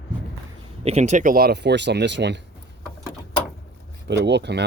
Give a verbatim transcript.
It can take a lot of force on this one, but it will come out.